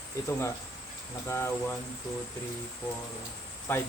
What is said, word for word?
ito nga, naka one, two, three, four, five